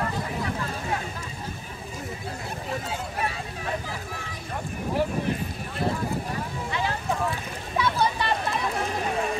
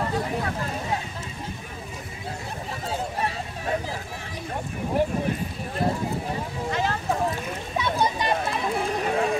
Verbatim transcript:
Ayan po.